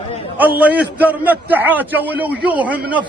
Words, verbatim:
الله يستر ما التحاشى والوجوه من